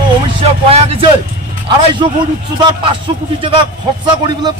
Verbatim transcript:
অমিত শ্বাহ কয় আগেছে আড়াইশো ফুট উচ্চতার পাঁচশো কোটি টাকা খরচা করি বলে